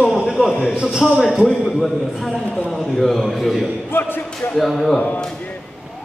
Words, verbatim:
뜰 것 같아. 저 처음에 도입부 누가 들어? 사랑을 떠나거든요. 야, 해봐.